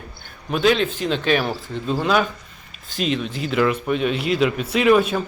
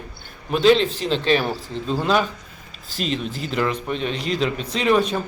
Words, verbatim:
Моделі всі на кеємовських двигунах, всі йдуть з гідропідсилювачем,